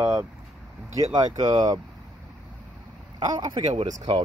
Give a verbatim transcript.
uh, get like a, I, I forget what it's called.